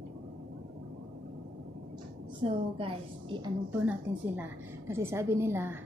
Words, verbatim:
So guys, i-ano to natin sila kasi sabi nila